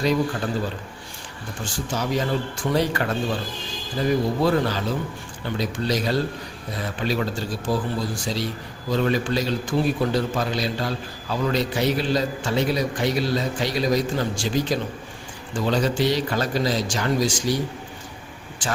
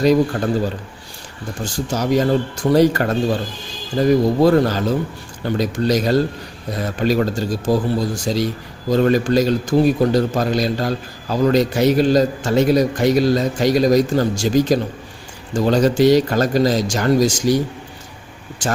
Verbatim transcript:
நிறைவு கடந்து வரும். இந்த பரிசுத்த ஆவியானவர் துணை கடந்து வரும். எனவே ஒவ்வொரு நாளும் நம்முடைய பிள்ளைகள் பள்ளிக்கூடத்திற்கு போகும்போதும் சரி, ஒருவேளை பிள்ளைகள் தூங்கி கொண்டு இருப்பார்கள் என்றால் அவளுடைய கைகளில் தலைகளை கைகளில் கைகளை வைத்து நாம் ஜெபிக்கணும். இந்த உலகத்தையே கலக்கின ஜான் வெஸ்லி